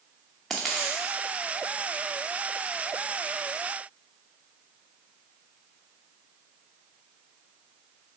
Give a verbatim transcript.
(no speech)